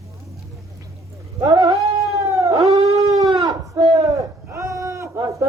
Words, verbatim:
Ah! Ah!